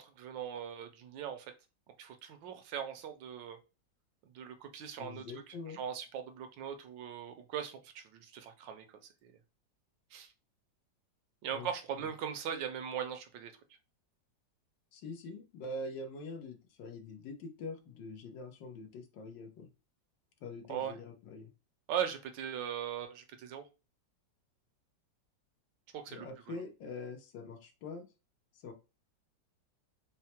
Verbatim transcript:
truc venant, heu, d'une I A, en fait. Donc il faut toujours faire en sorte de de le copier sur un autre truc, Exactement. genre un support de bloc-notes ou, heu, ou quoi, sinon en fait tu vas juste te faire cramer quoi, c'est et encore je crois même comme ça, il y a même moyen de choper des trucs. Si, si, bah, il y a moyen de enfin, il y a des détecteurs de génération de texte par I A, quoi. Enfin, de texte Ouais. généré par I A. Ouais, GPT, heu, GPT-0. Je crois que c'est Bah, le plus connu. après, heu, ça marche pas, ça